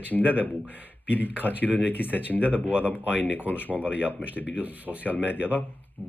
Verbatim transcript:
Seçimde de bu birkaç yıl önceki seçimde de bu adam aynı konuşmaları yapmıştı. Biliyorsunuz sosyal medyada